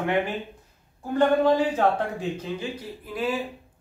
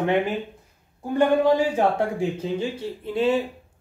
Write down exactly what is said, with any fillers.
समय में कुंभ लगन वाले जातक देखेंगे कि इन्हें